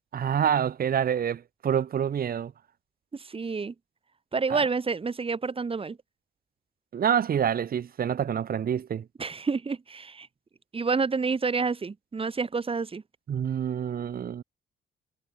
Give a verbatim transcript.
Ah, ok, dale, eh, puro, puro miedo. Sí, pero igual Ah, me, se- me seguía portando mal. no, sí, dale, sí, se nota que no aprendiste. Y vos no tenés historias así, no hacías cosas así. Mm,